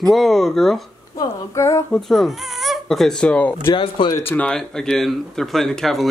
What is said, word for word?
Whoa, girl. Whoa, girl. What's wrong? Okay, so Jazz played tonight again. They're playing the Cavaliers.